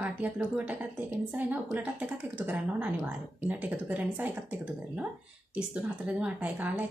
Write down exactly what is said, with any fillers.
පාටියත් ලොකුවට ගත්ත එක නිසා එන උකුලටත් එකක් එකතු කරන්න ඕන අනිවාර්යයෙන්. ඉන්නට එකතු කරන නිසා එකත් එකතු කරනවා. තිස් තුන හතර දෙන අටයි කාලා